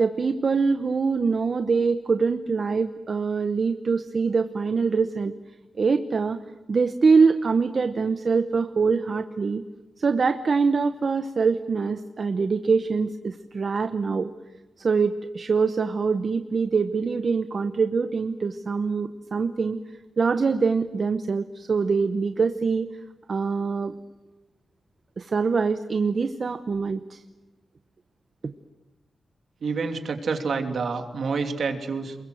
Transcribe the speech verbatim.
The people who know they couldn't live uh, live to see the final result, yet uh, they still committed themselves uh, wholeheartedly. So that kind of uh, selfness, uh, dedications is rare now. So it shows uh, how deeply they believed in contributing to some something larger than themselves. So their legacy uh, survives in this uh, moment. Even structures like the Moai statues